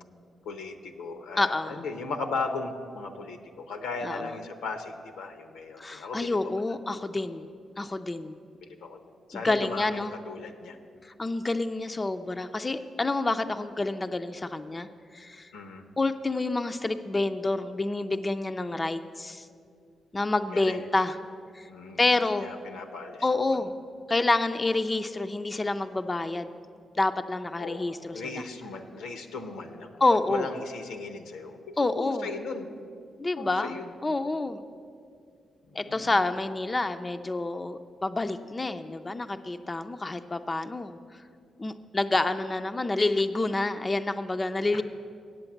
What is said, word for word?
Pulitiko, ah, Oo. hindi yung makabagong mga pulitiko kagaya na lang Oo. yung sa Pasig 'di ba, yung mayor dun, ako Ay bilib ako oo, dun. ako din, ako din. Bilib ako dun, sana Galing niya dumami 'no? yung katulad niya. Ang galing niya sobra, kasi alam mo bakit ako galing na galing sa kanya? Mm. Ultimo yung mga street vendor binibigyan niya ng rights, na Galing. magbenta. Hmm, hindi Pero niya pinapaalis yung oo, ano. kailangan irehistro hindi sila magbabayad, dapat lang Oo, nakarehistro sila. rehis man rehistro mo man lang, ba't Oo. walang isisingilin sa'yo, Oo. husay dun, 'Di ba? husay yun. Oo. Eto Hmm. sa Maynila medyo pabalik na, eh, 'di ba nakakita mo kahit papaano, hmm, nag-aano na naman naliligo na, ayan na kumbaga nalili